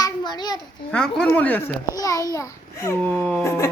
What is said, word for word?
হ্যাঁ কোন মলি আছে? ও